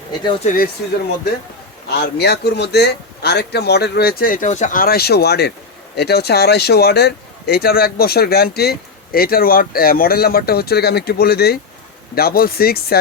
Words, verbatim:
এটা হচ্ছে রেড সিরিজের মধ্যে। আর মিয়াকোর মধ্যে আরেকটা মডেল রয়েছে, এটা হচ্ছে আড়াইশো ওয়ার্ডের। এটা হচ্ছে আড়াইশো ওয়ার্ডের, এইটারও এক বছর গ্যারান্টি। এইটার ওয়ার্ড মডেল নাম্বারটা হচ্ছে আমি একটু বলে দিই, ডাবল সিক্স